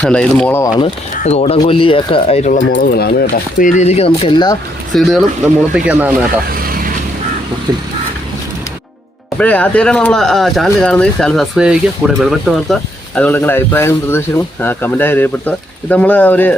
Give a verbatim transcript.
കണ്ട ഇത് മുളവാണ്, ഓടംകൊല്ലി ഒക്കെ ആയിട്ടുള്ള മുളകുകളാണ് കേട്ടോ. അപ്പോൾ ഏരിയയിലേക്ക് നമുക്ക് എല്ലാ സീഡുകളും മുളപ്പിക്കാവുന്നതാണ് കേട്ടോ. അപ്പോഴേ ആദ്യമായിട്ടാണ് നമ്മൾ ചാനൽ കാണുന്നത്, ചാനൽ സബ്സ്ക്രൈബ് ചെയ്യുക, കൂടെ ബെൽബട്ടൺ അമർത്തുക. അതുപോലെ നിങ്ങളുടെ അഭിപ്രായങ്ങളും നിർദ്ദേശങ്ങളും കമൻറ്റായി രേഖപ്പെടുത്തുക. ഇത് നമ്മൾ ഒരു